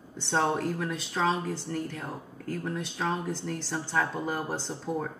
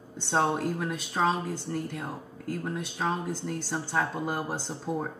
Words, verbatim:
So even the strongest need help. Even the strongest need some type of love or support.